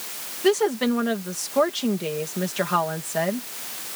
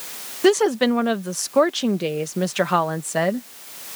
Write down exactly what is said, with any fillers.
"This has been one of the scorching days," Mister Holland said.